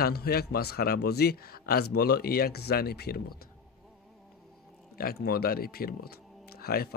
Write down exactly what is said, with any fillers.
تنها یک مسخره بازی از بالای یک زن پیر بود، یک مادر پیر بود. حیف